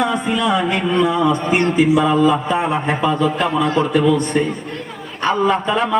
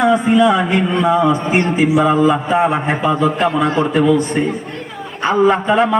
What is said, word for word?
তিন তিনবার আল্লাহ তাআলা হেফাজত কামনা করতে বলছে। আল্লাহ তাআলা